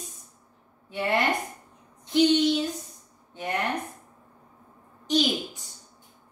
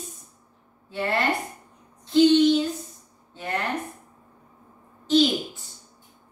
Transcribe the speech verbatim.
yes, keys, yes, eat.